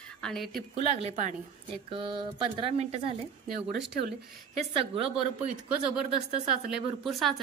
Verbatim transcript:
आणि टिपकू लागले पाणी। एक पंधरा मिनिटं झाले, मी उघडच ठेवले। हे सगळं बर्फ इतकं जबरदस्त साचले, भरपूर साचले।